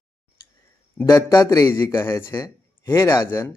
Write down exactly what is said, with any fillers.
દત્તાત્રેયજી કહે છે, હે રાજન,